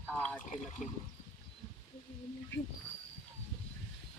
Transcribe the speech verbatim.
Ah, que lo que